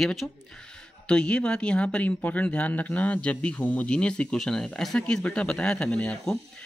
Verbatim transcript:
है बच्चों। तो ये बात यहाँ पर इंपॉर्टेंट ध्यान रखना, जब भी होमोजीनियस इक्वेशन आएगा, ऐसा केस बेटा बताया था मैंने आपको